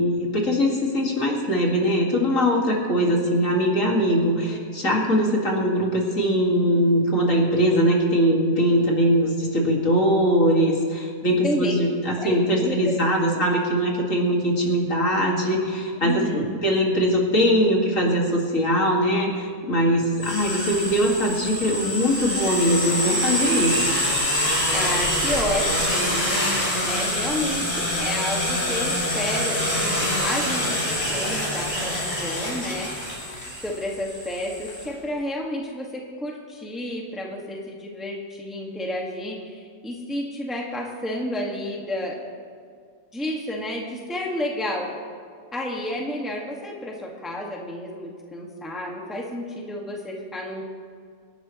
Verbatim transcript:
E porque a gente se sente mais leve, né, tudo uma outra coisa, assim, amigo é amigo. Já quando você tá num grupo, assim, como o da empresa, né, que tem tem também os distribuidores, vem pessoas Entendi. de assim, terceirizadas, sabe, que não é que eu tenho muita intimidade, mas, assim, Uhum. pela empresa eu tenho que fazer a social, né, mas, ai, você me deu essa dica muito boa mesmo, eu vou fazer isso. Ah, que ótimo. É, realmente, é algo que eu espero, assim, que mais uma pessoa faça fazer, né, sobre essas peças, que é para realmente você curtir, para você se divertir, interagir, e se tiver passando ali da disso, né, de ser legal, aí é melhor você ir para sua casa mesmo, descansar, não faz sentido você ficar num